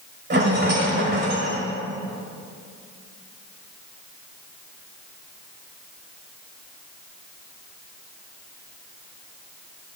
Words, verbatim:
(no speech)